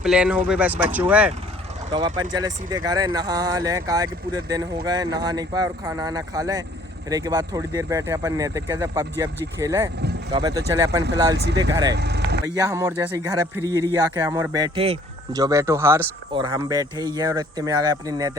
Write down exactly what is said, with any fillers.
Plan हो भी बस बच्चों है तो अब अपन चले सीधे घर है, नहा लें, कहा कि पूरे दिन हो गए नहा नहीं पाए और खाना आना खा लें, फिर एक के बाद थोड़ी देर बैठे अपन नैतिक कैसे पबजी अबजी खेलें। तो अब तो चले अपन फिलहाल सीधे घर है भैया। हम और जैसे ही घर है फ्री एरिया आके हम और बैठे, जो बैठो हर्ष और हम बैठे ही हैं और इतने में आ गए अपनी नैतिक